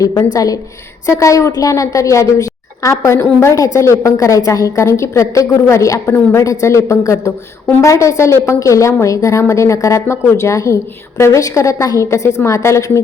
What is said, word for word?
पण चालेल। सकाळी उठल्यानंतर या दिवशी आपण उंबरठ्याचं लेपन करायचं आहे, कारण की प्रत्येक गुरुवारी आपण उंबरठ्याचं लेपन करतो। उंबरठ्याचं लेपन केल्यामुळे घरामध्ये नकारात्मक ऊर्जा ही प्रवेश करत नाही, तसेच माता लक्ष्मी